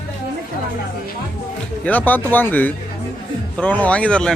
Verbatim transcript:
எதை பார்த்து வாங்கு, அப்புறம் ஒன்றும் வாங்கி தரல.